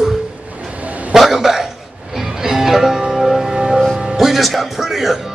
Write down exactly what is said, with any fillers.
Welcome back. We just got prettier.